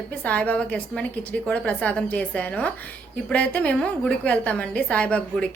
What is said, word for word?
చెప్పి సాయిబాబాకి ఇష్టమని కిచిడి కూడా ప్రసాదం చేశాను. ఇప్పుడైతే మేము గుడికి వెళ్తామండి, సాయిబాబా గుడికి.